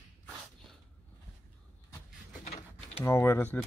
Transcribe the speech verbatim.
Новая развлекательная